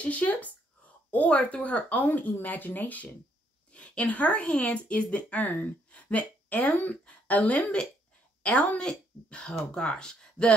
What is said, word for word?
relationships or through her own imagination. In her hands is the urn, the em, alembic, elmet, oh gosh, the